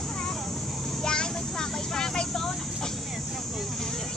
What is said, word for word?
ยายมันพาไปพาไปโดน